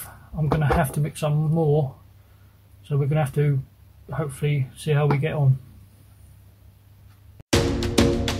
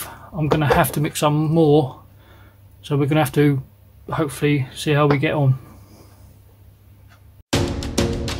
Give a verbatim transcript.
I'm going to have to mix some more, so we're going to have to hopefully see how we get on.